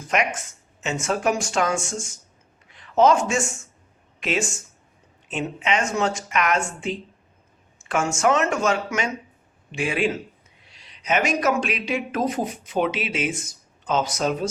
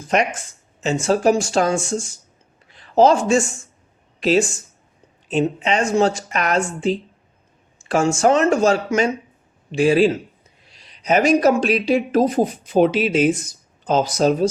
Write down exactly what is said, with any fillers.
facts and circumstances of this case, in as much as the concerned workmen therein, having completed two hundred forty days of service,